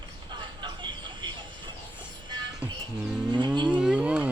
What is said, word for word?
น้ำพริกน้ำพริก